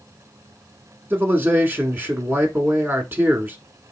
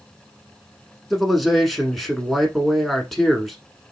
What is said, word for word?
Civilization should wipe away our tears.